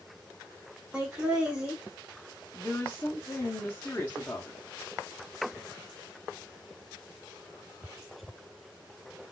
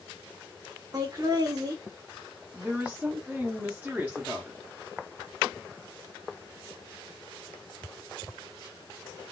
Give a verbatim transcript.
Are you crazy? There is something mysterious about it.